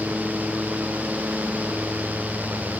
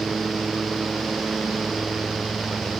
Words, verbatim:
(no speech)